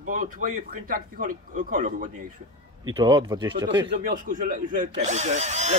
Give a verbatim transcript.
Bo twoje w Kentucky kolor ładniejszy. I to dwadzieścia to tych? Do wniosku, że, że tego, że